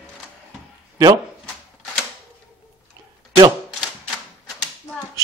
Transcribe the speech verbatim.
Bill? Bill? What?